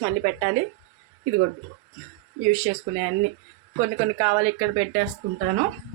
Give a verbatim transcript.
అన్నీ పెట్టాలి. ఇదిగోండి యూజ్ చేసుకునే అన్నీ కొన్ని కొన్ని కావాలి ఇక్కడ పెట్టేసుకుంటాను.